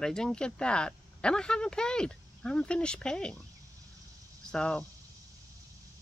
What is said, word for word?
I didn't get that. And I haven't paid. I haven't finished paying. So,